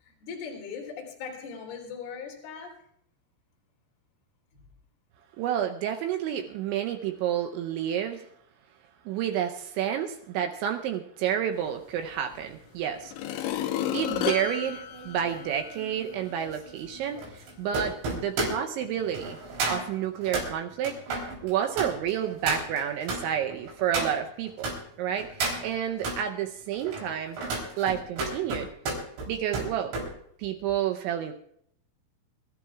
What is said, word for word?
Did they leave expecting always the worst path? Well, definitely many people lived with a sense that something terrible could happen. Yes. It varied by decade and by location, but the possibility of nuclear conflict was a real background anxiety for a lot of people, right? And at the same time, life continued because, well, people fell in